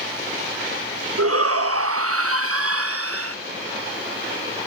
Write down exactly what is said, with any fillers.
(no speech)